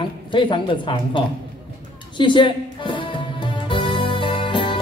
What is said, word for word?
非常的长哈，谢谢。